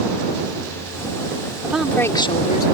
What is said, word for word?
Palm break shoulders.